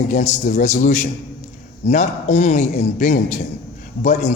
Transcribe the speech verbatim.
against the resolution, not only in Binghamton, but in